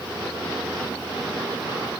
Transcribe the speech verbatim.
(no speech)